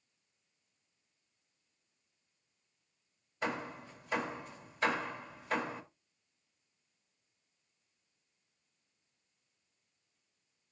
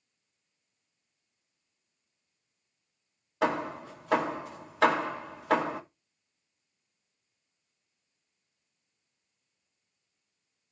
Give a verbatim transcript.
(no speech)